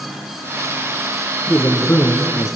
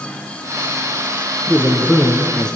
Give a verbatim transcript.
Even Boone was